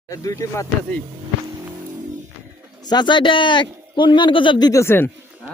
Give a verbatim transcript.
দুইটি মারতেছি চাচা, এটা কোন ম্যান গজব দিতেছেন?